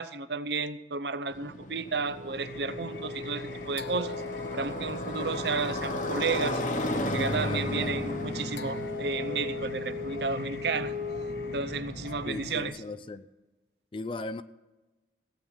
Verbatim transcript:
sino también tomar algunas copitas, poder estudiar juntos y todo ese tipo de cosas. Esperamos que en un futuro sea, seamos colegas, porque acá también vienen muchísimos eh, médicos de República Dominicana. Entonces, muchísimas bendiciones. Sí, sí, igual, hermano.